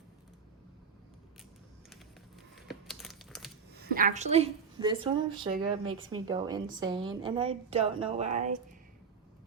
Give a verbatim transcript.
Actually, this one of Suga makes me go insane, and I don't know why.